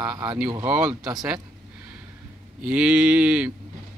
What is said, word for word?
a, a New Holland, tá certo? E